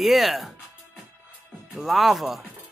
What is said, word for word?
Yeah. Lava.